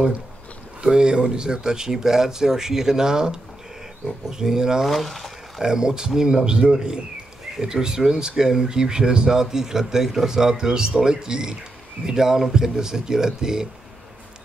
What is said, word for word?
To je jeho disertační práce rozšířená, pozměněná, mocným navzdory. Je to studentské hnutí v šedesátých letech dvacátého století, vydáno před deseti lety.